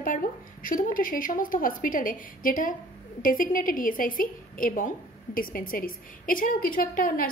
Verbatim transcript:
পারবো শুধুমাত্র সেই সমস্ত হসপিটালে যেটা ডেজিগনেটেড ইএসআইসি এবং ডিসপেন্সারিজ। এছাড়াও কিছু একটা